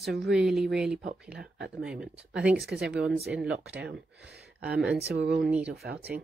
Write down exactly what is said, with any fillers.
are really, really popular at the moment. I think it's because everyone's in lockdown, um, and so we're all needle felting.